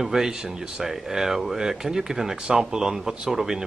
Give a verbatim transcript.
Innovation, you say. Uh, uh, can you give an example on what sort of innovation